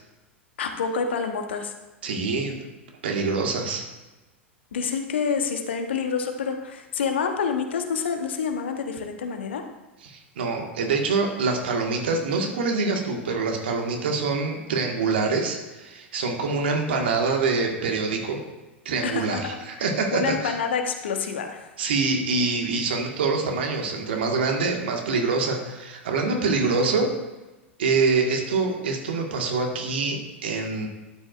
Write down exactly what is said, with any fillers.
¿A poco hay palomotas? Sí, peligrosas. Dicen que sí está bien peligroso, pero ¿se llamaban palomitas? ¿No se, no se llamaban de diferente manera? No, de hecho las palomitas, no sé cuáles digas tú, pero las palomitas son triangulares, son como una empanada de periódico triangular. Una empanada explosiva. Sí, y, y son de todos los tamaños, entre más grande, más peligrosa. Hablando de peligroso, eh, esto, esto me pasó aquí en